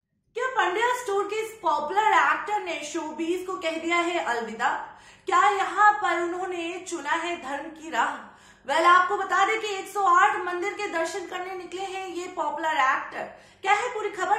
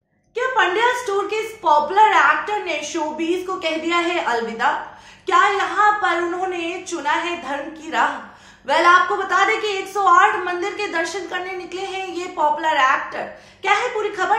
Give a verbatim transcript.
क्या पंड्या स्टोर के इस पॉपुलर एक्टर ने शोबीज को कह दिया है अलविदा? क्या यहाँ पर उन्होंने चुना है धर्म की राह? वेल well, आपको बता दें कि एक सौ आठ मंदिर के दर्शन करने निकले हैं ये पॉपुलर एक्टर। क्या है पूरी खबर?